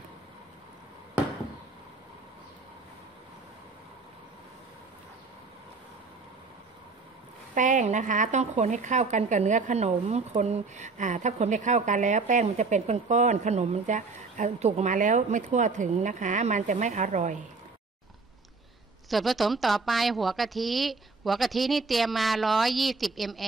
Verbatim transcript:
แป้งนะคะต้องคนให้เข้ากันกับเนื้อขนมคนอ่าถ้าคนไม่เข้ากันแล้วแป้งมันจะเป็นก้อนๆขนมมันจะถูกมาแล้วไม่ทั่วถึงนะคะมันจะไม่อร่อยส่วนผสมต่อไปหัวกะทิหัวกะทินี่เตรียมมาหนึ่งร้อยยี่สิบมิลลิลิตร